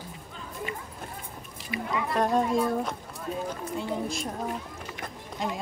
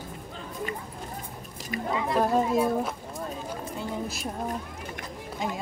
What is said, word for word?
Punta tayo. Ayan siya. Ayan.